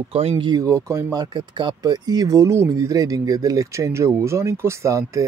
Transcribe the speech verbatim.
CoinGecko, CoinMarketCap, i volumi di trading dell'exchange E U sono in costante